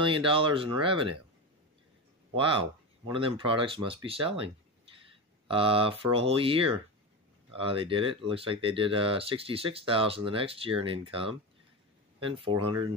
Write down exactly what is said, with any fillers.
million dollars in revenue. Wow, one of them products must be selling. Uh, for a whole year, uh, they did it. It looks like they did uh, sixty-six thousand dollars the next year in income and four hundred